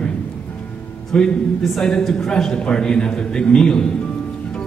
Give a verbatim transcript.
So we decided to crash the party and have a big meal.